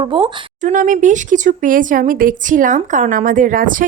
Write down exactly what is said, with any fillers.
করব জন্য আমি বেশ কিছু পেজ আমি দেখছিলাম, কারণ আমাদের রাজশাহী